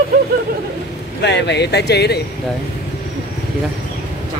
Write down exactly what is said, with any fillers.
Về phải tái chế đấy. Đấy. Đi ra.